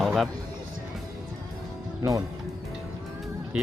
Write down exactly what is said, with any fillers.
เอาครับโน่น